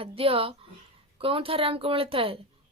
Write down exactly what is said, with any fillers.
ଖାଦ୍ୟ କେଉଁଠାରେ ଆମକୁ ମିଳିଥାଏ?